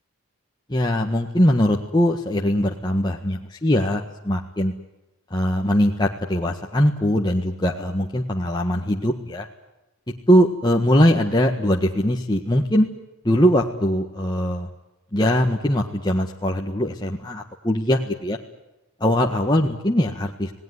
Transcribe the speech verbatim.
Ya, mungkin menurutku seiring bertambahnya usia, semakin, eee, meningkat kedewasaanku dan juga, eee, mungkin pengalaman hidup ya, itu, eee, mulai ada dua definisi. Mungkin dulu waktu, eee, ya mungkin waktu zaman sekolah dulu S M A atau kuliah gitu ya, awal-awal mungkin ya artis